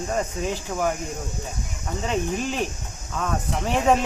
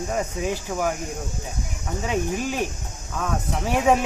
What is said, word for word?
ಶ್ರೇಷ್ಠವಾಗಿ ಇರುತ್ತೆ. ಅಂದರೆ ಇಲ್ಲಿ ಆ ಸಮಯದಲ್ಲಿ